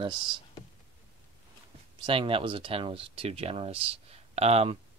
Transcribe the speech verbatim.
this. Saying that was a ten was too generous. Um,